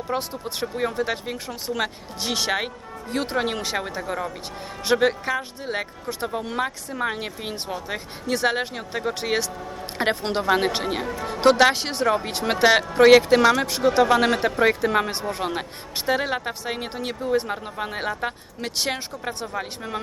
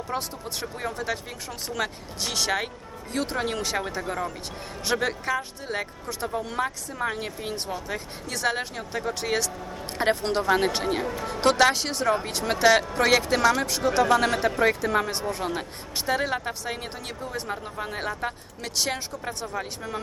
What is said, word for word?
po prostu potrzebują wydać większą sumę dzisiaj, jutro nie musiały tego robić. Żeby każdy lek kosztował maksymalnie pięć złotych, niezależnie od tego, czy jest refundowany, czy nie. To da się zrobić. My te projekty mamy przygotowane, my te projekty mamy złożone. Cztery lata w Sejmie to nie były zmarnowane lata. My ciężko pracowaliśmy. Mamy